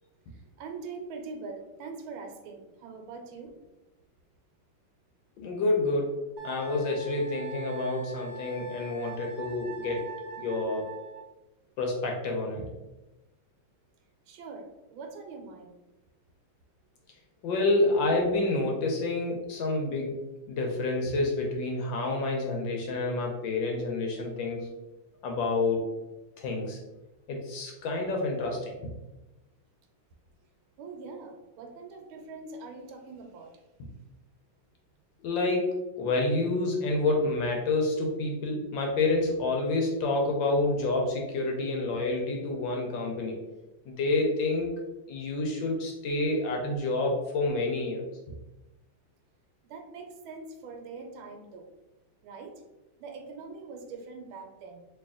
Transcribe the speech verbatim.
I'm doing pretty well. Thanks for asking. How about you? Good, good. I was actually thinking about something and wanted to get your perspective on it. Sure. What's on your mind? Well, I've been noticing some big differences between how my generation and my parent generation thinks about things. It's kind of interesting. Oh, yeah. What kind of difference are you talking about? Like values and what matters to people. My parents always talk about job security and loyalty to one company. They think you should stay at a job for many years. That makes sense for their time, though, right? The economy was different back then.